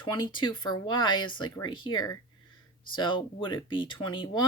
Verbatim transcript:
twenty-two for y is like right here. So would it be twenty-one?